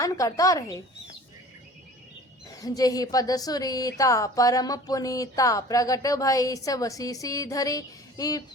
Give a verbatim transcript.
करता रहे। जेहि पद सुरीता परम पुनीता प्रगट भई सब सीसी धरी